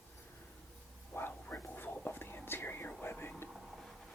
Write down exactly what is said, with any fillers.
while removal of the interior webbing